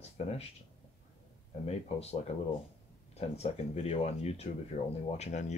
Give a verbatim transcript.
it's finished. I may post like a little ten second video on YouTube if you're only watching on YouTube.